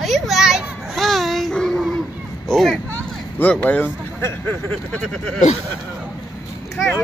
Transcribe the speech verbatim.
Oh, you guys. Hi. Oh, look, Waylon.